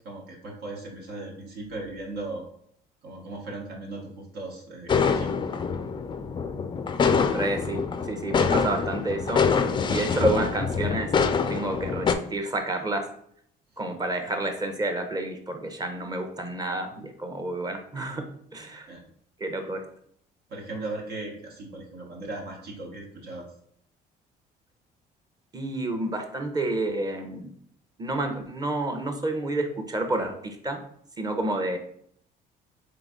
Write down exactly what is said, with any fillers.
como que después podés empezar desde el principio viviendo como cómo fueron cambiando tus gustos desde que eras chico. Re, sí, sí, sí, me pasa bastante eso. Y de hecho algunas canciones tengo que resistir sacarlas como para dejar la esencia de la playlist porque ya no me gustan nada y es como, uy, bueno, qué loco esto. Por ejemplo, a ver qué, así, por ejemplo, cuando eras más chico, ¿qué escuchabas? Y bastante... No, no, no soy muy de escuchar por artista, sino como de